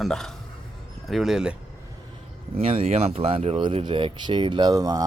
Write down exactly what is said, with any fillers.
വേണ്ട, അടിപൊളിയല്ലേ? ഇങ്ങനെ ഇരിക്കണം പ്ലാന്റുകൾ, ഒരു രക്ഷയില്ലാതെ